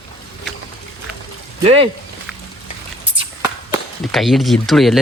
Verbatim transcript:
കൈയടിച്ച് ഇത്തുള്ളിയല്ലേ